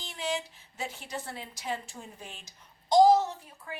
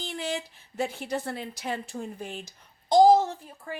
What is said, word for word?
mean it that he doesn't intend to invade all of Ukraine.